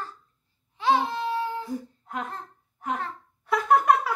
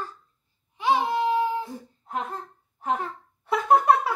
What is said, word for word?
Ha ha ha ha.